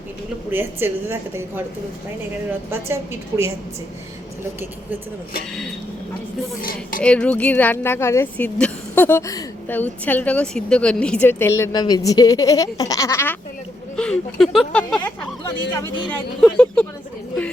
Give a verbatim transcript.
পিঠগুলো পুড়ে যাচ্ছে রোদে থাকে থেকে ঘরে তো রোদ পাই না, এখানে রোদ পাচ্ছে আর পিঠ পুড়ে যাচ্ছে। চলো কে কি করছে না এই রুগীর রান্না করে সিদ্ধ, তা উচ্ছালটাকে সিদ্ধ করে নিয়েছে তেলের না ভেজে।